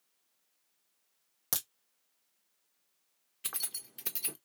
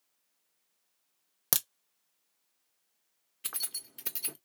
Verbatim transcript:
(no speech)